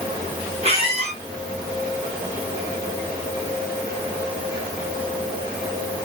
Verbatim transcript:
(no speech)